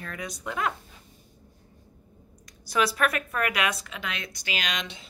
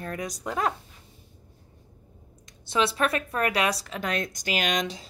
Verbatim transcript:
Here it is lit up. So it's perfect for a desk, a nightstand,